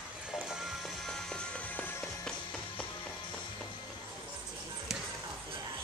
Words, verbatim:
(no speech)